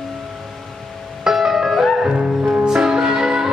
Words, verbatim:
(no speech)